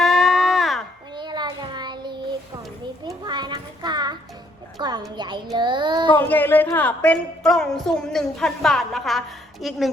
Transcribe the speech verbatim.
วันนี้เราจะมารีวิวกล่องพิพิธภัณฑ์นะคะกล่องใหญ่เลยกล่องใหญ่เลยค่ะเป็นกล่องสุ่ม หนึ่งพัน บาทนะคะอีกหนึ่ง